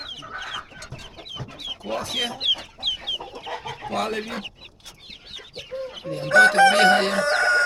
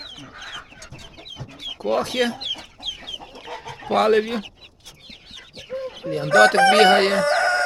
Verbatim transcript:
Кохи. Паливі. Ліандотик бігає.